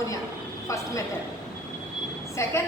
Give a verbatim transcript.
First method. Second